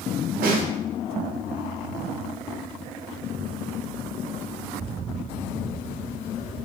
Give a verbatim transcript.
(no speech)